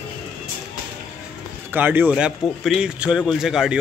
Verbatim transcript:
Cardio हो रहा है, प्री छोले कुलचे कार्डियो।